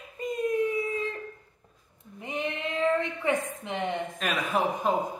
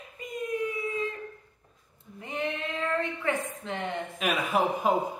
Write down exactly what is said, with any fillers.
Merry Christmas. And ho, ho,